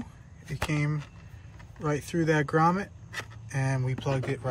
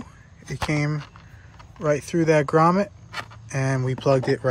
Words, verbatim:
it came right through that grommet, and we plugged it right